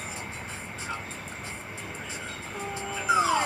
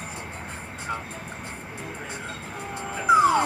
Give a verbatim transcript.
(no speech)